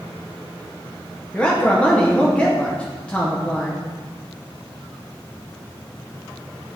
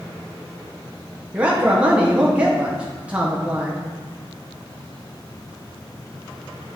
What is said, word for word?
You're out for our money, you won't get much, Tom replied.